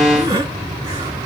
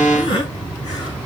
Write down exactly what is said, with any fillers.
(no speech)